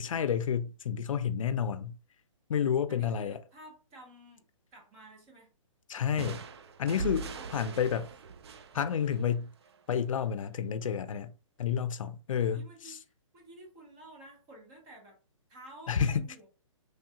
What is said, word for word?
ใช่เลยคือสิ่งที่เขาเห็นแน่นอนไม่รู้ว่าเป็นอันนี้คืออะไรอ่ะภาพจำกลับมาแล้วใช่ไหมใช่อันนี้คือผ่านไปแบบพักหนึ่งถึงไปไปอีกรอบเลยนะถึงได้เจออันเนี้ยอันนี้รอบสองเออ เฮ้ยเมื่อกี้เมื่อกี้ที่คุณเล่านะขนตั้งแต่แบบเท้ายันหัว